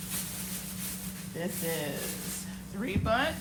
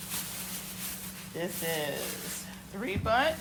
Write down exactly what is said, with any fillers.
This is three bunch.